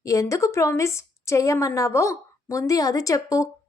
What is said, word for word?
ఎందుకు ప్రామిస్ చెయ్యమన్నావో ముందు అది చెప్పు